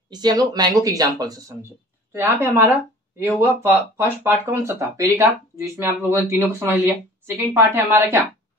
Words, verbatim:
इसे हम लोग मैंगो के एग्जाम्पल से समझे। तो यहाँ पे हमारा ये हुआ फर्स्ट पार्ट कौन सा था, पेरिकार्प, जो इसमें आप लोगों ने तीनों को समझ लिया। सेकेंड पार्ट है हमारा क्या,